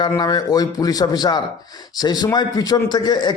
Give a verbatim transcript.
নামে ওই police officer সেই সময় পিছন থেকে